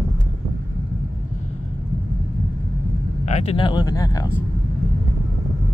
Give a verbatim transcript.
I did not live in that house.